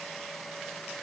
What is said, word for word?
(no speech)